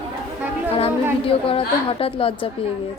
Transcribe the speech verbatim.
আর আমি ভিডিও করাতে হঠাৎ লজ্জা পেয়ে গিয়েছি।